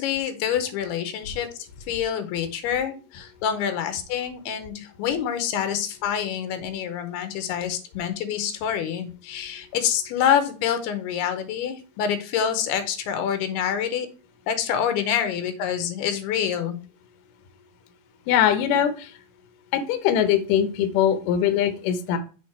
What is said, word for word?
Honestly, those relationships feel richer, longer lasting, and way more satisfying than any romanticized meant to be story. It's love built on reality, but it feels extraordinary extraordinary because it's real. Yeah, you know, I think another thing people overlook is that